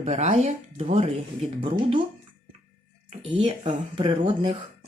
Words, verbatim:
прибирає двори від бруду і е, природних